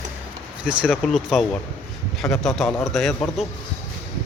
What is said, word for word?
الفتيس كده كله اتفور. الحاجه بتاعته على الارض اهيت برضو.